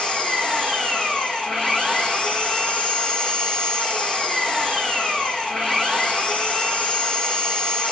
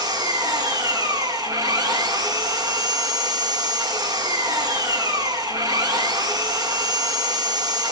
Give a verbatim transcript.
(no speech)